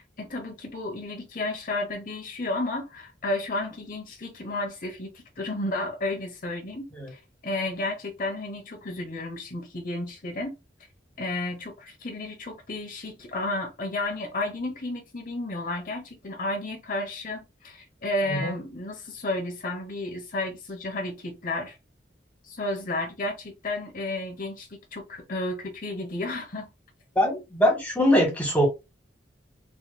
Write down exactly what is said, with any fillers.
E, tabii ki bu ileriki yaşlarda değişiyor ama e, şu anki gençlik maalesef yitik durumda öyle söyleyeyim. Evet. E, gerçekten hani çok üzülüyorum şimdiki gençlerin. E, çok fikirleri çok değişik. Aa, yani ailenin kıymetini bilmiyorlar. Gerçekten aileye karşı Hı e, hı. nasıl söylesem bir saygısızca hareketler, sözler. Gerçekten e, gençlik çok e, kötüye gidiyor. Ben ben şunun da etkisi oldu.